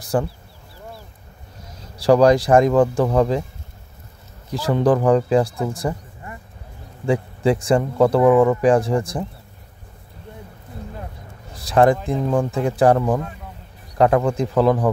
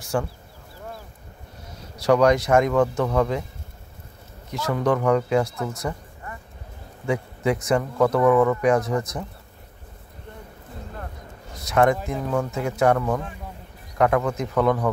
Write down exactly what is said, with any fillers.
সবাই সারিবদ্ধভাবে কি সুন্দরভাবে পেঁয়াজ তুলছে। দেখছেন কত বড় বড় পেঁয়াজ হয়েছে। সাড়ে তিন মন থেকে চার মন কাটাপতি ফলন হবে।